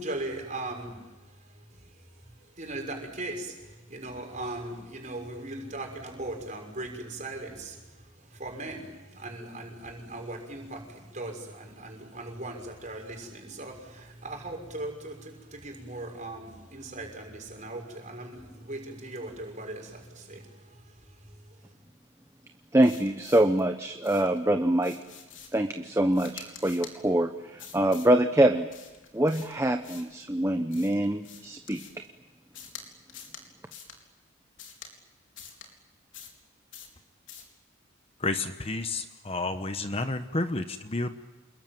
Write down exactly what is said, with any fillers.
usually, um, you know, it's not the case. You know, um, you know, we're really talking about um, breaking silence for men and, and, and, and what impact it does and, and, and the ones that are listening. So I hope to, to, to, to give more um, insight on this, and I hope to, and I'm waiting to hear what everybody else has to say. Thank you so much, uh, Brother Mike. Thank you so much for your pour. Uh, Brother Kevin, what happens when men speak? Grace and peace, always an honor and privilege to be